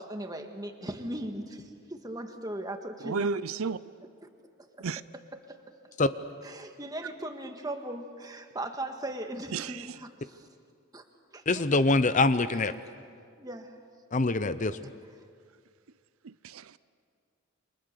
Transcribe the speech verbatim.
Anyway, me, me, it's a long story. I thought you. Wait, wait, you see what? Stop. You nearly put me in trouble, but I can't say it. This is the one that I'm looking at. Yeah. I'm looking at this one.